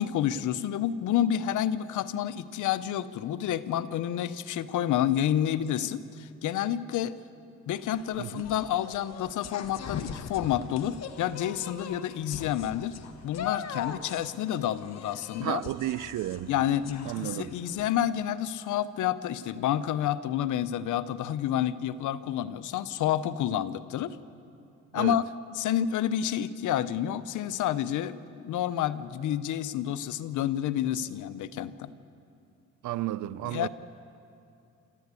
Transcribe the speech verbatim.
link oluşturuyorsun ve bu, bunun bir herhangi bir katmana ihtiyacı yoktur. Bu direktman önüne hiçbir şey koymadan yayınlayabilirsin. Genellikle backend tarafından alacağın data formatları iki formatta olur. Ya JSON'dır ya da X M L'dir. Bunlar kendi içerisinde de dallanır aslında. Ha, o değişiyor yani. Yani X M L genelde SOAP veyahut da işte banka veyahut da buna benzer veyahut da daha güvenlikli yapılar kullanıyorsan SOAP'ı kullandırtırır. Ama evet, senin öyle bir işe ihtiyacın yok. Senin sadece normal bir JSON dosyasını döndürebilirsin yani backend'den. Anladım, anladım. Eğer